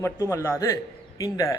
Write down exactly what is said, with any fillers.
மட்டுமல்லாது இந்த